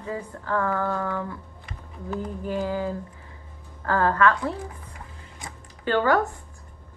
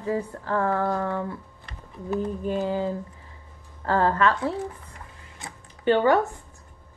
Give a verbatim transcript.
this um, vegan uh, hot wings, field roast.